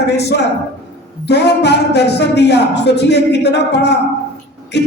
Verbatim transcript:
दो बार दर्शन दिया, सोचिए कितना बड़ा